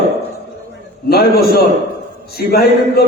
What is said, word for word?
নয় বছর সিপাহী বিপ্লব